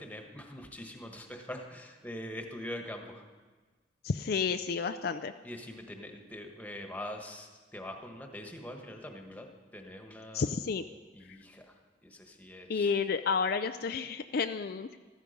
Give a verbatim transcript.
Tiene muchísimo entonces para, de, de estudio de campo. Sí, sí, bastante. Y decime, te, te, eh, vas, te vas con una tesis igual al final también, ¿verdad? Tenés una Sí. hija, y ese sí es... Y ahora yo estoy en,